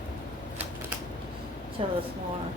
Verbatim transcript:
Tell us more.